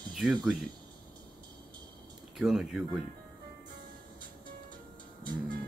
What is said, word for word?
じゅうくじ、今日のじゅうくじ、うん